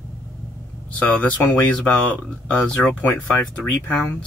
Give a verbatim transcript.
So this one weighs about uh, zero point five three pounds.